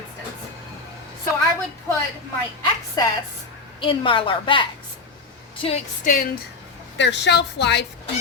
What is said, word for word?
instance. So I would put my excess in Mylar bags to extend their shelf life